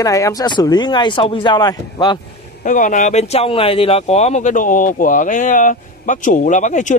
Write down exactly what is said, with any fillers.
Cái này em sẽ xử lý ngay sau video này. Vâng. Thế còn là bên trong này thì là có một cái độ của cái bác chủ là bác ấy chuyên